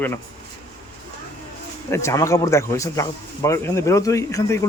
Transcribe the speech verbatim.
না জামা কাপড় দেখো, এইসব এখান থেকে বেরোতেই এখান থেকে